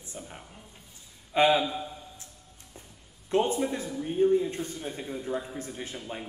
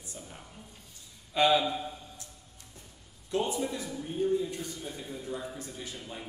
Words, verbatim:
somehow. Um, Goldsmith is really interested, I think, in the direct presentation of language.